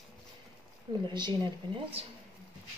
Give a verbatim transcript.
من العجينة البنات.